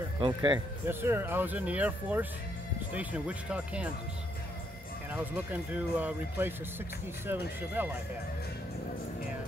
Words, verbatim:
Okay. Yes, sir. I was in the Air Force, stationed in Wichita, Kansas, and I was looking to uh, replace a sixty-seven Chevelle I had. And